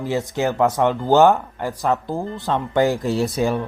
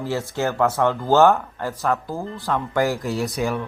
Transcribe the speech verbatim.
Y S K pasal dua ayat satu sampai ke Y S L